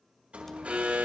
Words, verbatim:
(no speech)